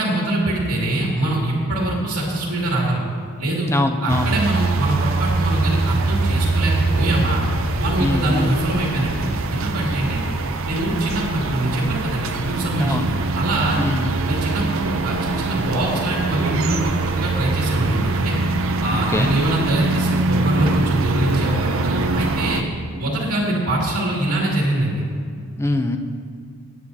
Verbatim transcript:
మొదలు పెడితేనే మనం ఇప్పటి వరకు సక్సెస్‌ఫుల్‌గా రాగలం. లేదు అవును. అవును. అక్కడే మనం మన పొరపాటు మనం గనుక అర్థం చేసుకోలేకపోయామా, మనం ఇంక హ్మ్. దాంట్లో విఫలమైపోయినట్టే. ఎందుకంటే అండి, నేను చిన్నప్పుడు నేను చెప్పాను కదండీ కంప్యూటర్ అవును. సంబంధించింది. అలా హ్మ్. నేను చిన్నప్పుడు ఒక చిన్న చిన్న బాక్స్ లాంటివి ఇంట్లో కొత్తగా ట్రై చేసేవాడిని. అంటే ఆహ్, ఓకే. దాన్ని ఏమైనా తయారు చేసి పొగల్లో కొంచెం దొర్లించేవాళ్ళం. అయితే మొదటగా మీరు పాఠశాలలో ఇలానే జరిగిందండి. హ్మ్.